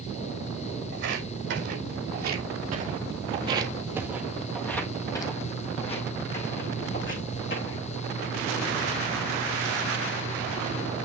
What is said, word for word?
(no speech)